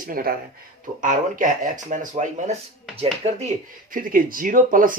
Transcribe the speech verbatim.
में घटा रहे हैं, तो आर वन क्या है, x minus Y minus Z कर दिए। फिर देखिए जीरो प्लस